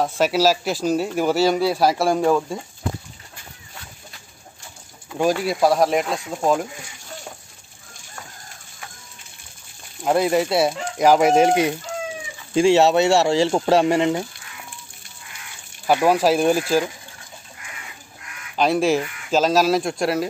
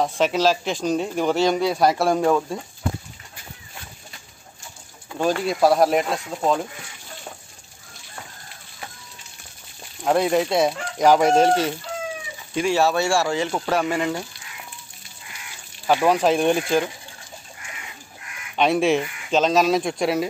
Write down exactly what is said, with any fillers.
Second lactation ఉంది. ఇది ఉదయం ఎనిమిది సాయంకాలం ఎనిమిది అవుద్ది. రోజుకి పదహారు లీటర్లు ఇస్తుంది పాలు. అదే ఇదైతే యాభై ఐదు వేలకి, ఇది యాభై ఐదు అరవై వేలకి ఇప్పుడే అమ్మానండి. అడ్వాన్స్ ఐదు వేలు ఇచ్చారు. అయింది తెలంగాణ నుంచి వచ్చారండి.